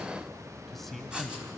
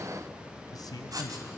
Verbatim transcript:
I see.